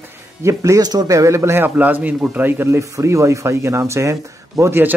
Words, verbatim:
ये play store पे available है, आप लाजमी इनको ट्राई कर ले, फ्री वाईफाई के नाम से है, बहुत ही अच्छा